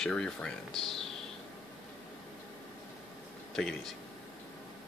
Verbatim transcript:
Share with your friends. Take it easy.